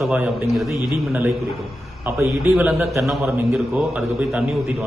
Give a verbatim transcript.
செவ்வாய் அப்படிங்கிறது இடி மின்னலை குறிக்கும். அப்ப இடி விழுந்த தென்னை மரம் எங்க இருக்கோ அதுக்கு போய் தண்ணி ஊத்திட்டு